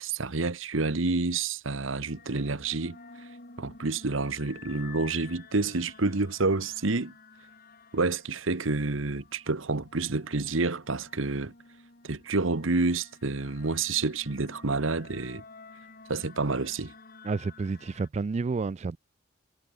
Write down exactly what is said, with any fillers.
Ça réactualise, ça ajoute de l'énergie, en plus de la longe- longévité, si je peux dire ça aussi. Ouais, ce qui fait que tu peux prendre plus de plaisir parce que t'es plus robuste, euh, moins susceptible d'être malade et ça, c'est pas mal aussi. Ah, c'est positif à plein de niveaux, hein, de faire